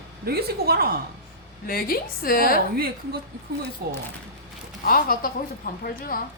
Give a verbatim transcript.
레깅스 입고 가라. 레깅스? 어, 위에 큰 거 큰 거 입고. 아, 갔다 거기서 반팔 주나?